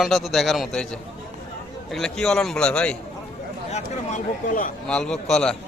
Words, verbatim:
মালটা তো দেখার মতো। এই যে এগুলা কি ওলান বলা ভাই? মালভোগ কলা। মালভোগ কলা